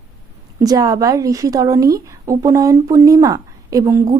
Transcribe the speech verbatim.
যা আবার ঋষিতরণী, উপনয়ন পূর্ণিমা এবং